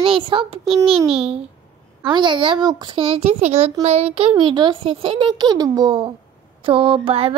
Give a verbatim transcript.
এইসব কিনিনি, আমি যা যা বুকস কিনেছি সেগুলো তোমাদেরকে ভিডিওর শেষে দেখিয়ে দেবো। তো বাই বাই।